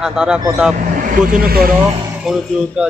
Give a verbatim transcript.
antara kota Bojonegoro menuju ke